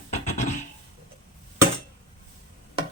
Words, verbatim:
(no speech)